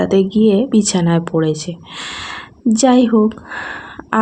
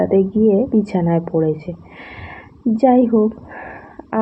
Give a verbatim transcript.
তাতে গিয়ে বিছানায় পড়েছে। যাই হোক,